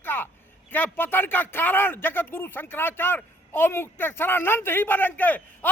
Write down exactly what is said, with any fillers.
का के पतन का कारण जगत गुरु शंकराचार्य और मुक्तेश्वरानंद ही बनेंगे।